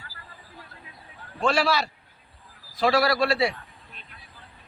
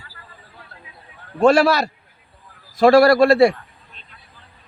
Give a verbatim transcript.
গোলে মার, ছোট করে গোলে দে।